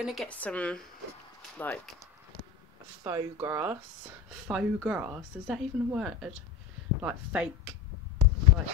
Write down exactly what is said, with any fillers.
I'm gonna get some like faux grass. Faux grass, is that even a word? Like fake, like